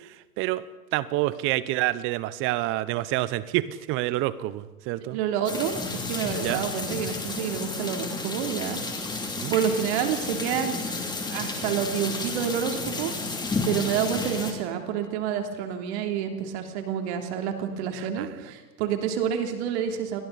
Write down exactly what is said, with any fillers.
pero tampoco es que hay que darle demasiada, demasiado sentido al tema del horóscopo, ¿cierto? Lo, lo otro, que me he dado cuenta que la gente que le gusta el horóscopo, ya, por lo general se quedan hasta los dibujitos del horóscopo, pero me he dado cuenta que no se va por el tema de astronomía y empezarse como que a saber las constelaciones, porque estoy segura que si tú le dices a